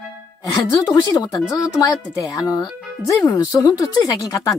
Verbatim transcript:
ずっと欲しいと思ったの。ずっと迷ってて、あの、ずいぶん、そう、ほんとつい最近買ったんです。